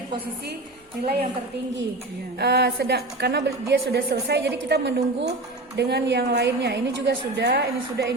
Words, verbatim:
posisi nilai yang tertinggi. Yeah. Uh, sedang karena dia sudah selesai, jadi kita menunggu dengan yang lainnya. Ini juga sudah, ini sudah. Ini